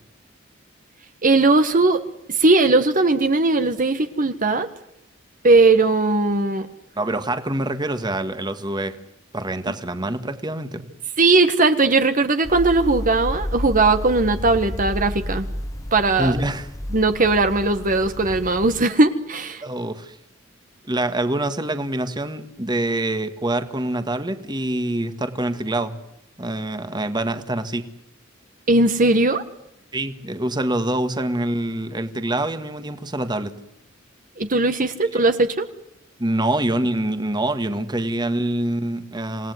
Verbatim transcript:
El oso, sí, el oso también tiene niveles de dificultad, pero No, pero hardcore me refiero, o sea, el, el oso es para reventarse las manos prácticamente. sí, exacto. Yo recuerdo que cuando lo jugaba, jugaba con una tableta gráfica para Ya. no quebrarme los dedos con el mouse. Uf. La, algunos hacen la combinación de jugar con una tablet y estar con el teclado. Eh, eh, van a, están así. ¿En serio? Sí. Eh, usan los dos, usan el, el teclado y al mismo tiempo usan la tablet. ¿Y tú lo hiciste? ¿Tú lo has hecho? No, yo ni, ni- no, yo nunca llegué al, a